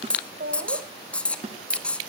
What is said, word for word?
(no speech)